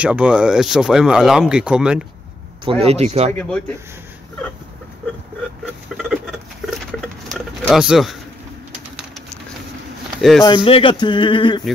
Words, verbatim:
Aber es ist auf einmal Alarm gekommen von ah ja, Edeka. Was ich zeigen wollte. Ach so. Ein Negativ.